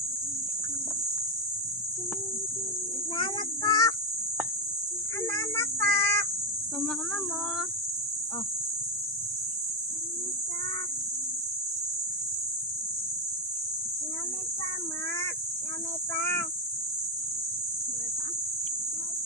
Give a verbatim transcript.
Mama ko. Ang mama ko. Ang mama mo. Oh. Nami pa, ma. Nami pa.